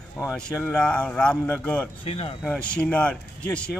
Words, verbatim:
શેલ્લા, રામનગર, શિનાળ જે સેવા